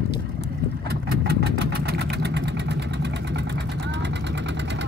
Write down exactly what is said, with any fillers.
(no speech)